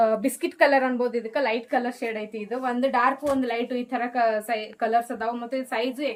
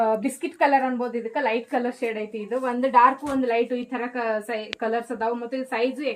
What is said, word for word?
Biscuit colour ಅನ್ಬೋದು. ಇದಕ್ಕೆ light colour shade ಐತಿ. ಇದು ಒಂದು ಡಾರ್ಕ್ ಒಂದು ಲೈಟ್ ಈ ತರ ಕಲರ್ಸ್ ಅದಾವ. ಮತ್ತೆ ಸೈಜ್